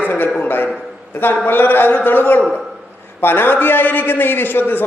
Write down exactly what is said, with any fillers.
സങ്കല്പം ഉണ്ടായിരിക്കും. വളരെ അതിന് തെളിവുകളുണ്ട്. അപ്പം അനാദിയായിരിക്കുന്ന ഈ വിശ്വത്തിൽ